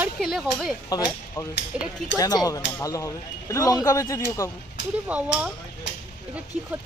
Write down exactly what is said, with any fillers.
আর খেলে হবে হবে হবে এটা ঠিক হচ্ছে কেন হবে না ভালো হবে একটু লঙ্কা বেচে দিও কাকু ওরে বাবা এটা ঠিক হচ্ছে